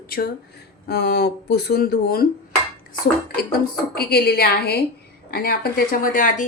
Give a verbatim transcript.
पुसून धुवून सुक एकदम सुकी केलेली आहे आणि आपण त्याच्यामध्ये आधी